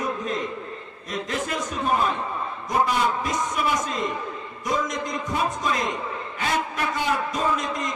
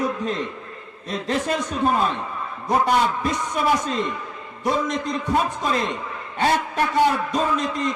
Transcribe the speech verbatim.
বিরুদ্ধে এ দেশের শুধু নয় গোটা বিশ্ববাসী দুর্নীতির খোঁজ করে এক টাকার দুর্নীতি